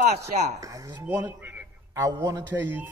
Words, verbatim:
I just wanted, I want to tell you